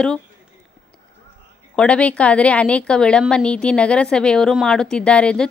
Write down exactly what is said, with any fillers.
ಕೊಡಬೇಕಾದರೆ ಅನೇಕ ವಿಳಂಬ ನೀತಿ ನಗರಸಭೆಯವರು ಮಾಡುತ್ತಿದ್ದಾರೆಂದು